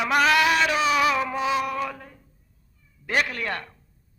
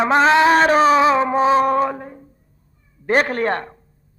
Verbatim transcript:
हमारो मोल देख लिया